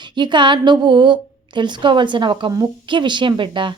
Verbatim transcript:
ఇక నువ్వు తెలుసుకోవాల్సిన ఒక ముఖ్య విషయం బిడ్డ,